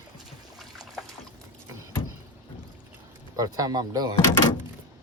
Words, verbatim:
ประชามมั่มเด้อ